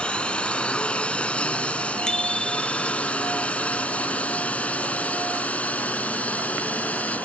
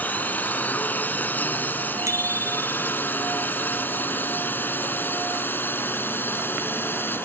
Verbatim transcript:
(no speech)